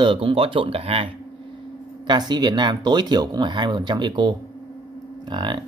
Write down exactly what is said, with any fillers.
giờ cũng có trộn cả hai. Ca sĩ Việt Nam tối thiểu cũng phải hai mươi phần trăm eco. Đấy.